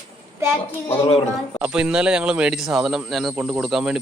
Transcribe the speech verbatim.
അപ്പൊ ഇന്നലെ ഞങ്ങൾ മേടിച്ച സാധനം ഞാൻ കൊണ്ട് കൊടുക്കാൻ വേണ്ടി